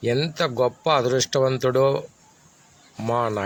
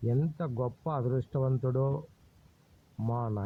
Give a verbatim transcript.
ఎంత గొప్ప అదృష్టవంతుడో మా